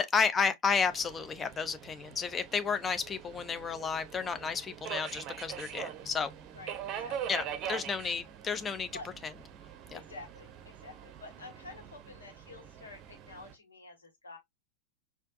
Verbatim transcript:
I I I absolutely have those opinions. If if they weren't nice people when they were alive, they're not nice people now just because they're dead. So, you know, there's no need there's no need to pretend. Yeah. Exactly, exactly. But I'm kind of hoping that he'll start acknowledging me as his god.